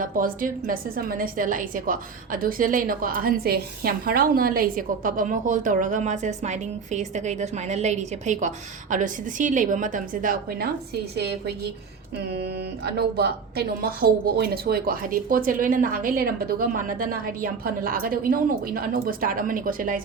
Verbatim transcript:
positive message amane sida laise ko adu sida leina ko ahan se yam harauna laise ko cup ama hold tawraga ma se smiling face ta kai da smile lairi che phai ko adu sida si leiba matam sida akoina si se khoi gi anoba kaino ma hauba oina soi ko hadi poche loina na hangai leram baduga manadana hadi yam phana la aga de ino no ino anoba start amani ko se lai